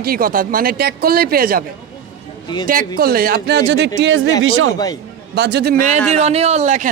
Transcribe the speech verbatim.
কি কথা মানে ট্যাগ করলেই পেয়ে যাবে, ট্যাগ করলে আপনারা যদি টিএসবি ভীষণ বা যদি মেহেদি রনিও লেখেন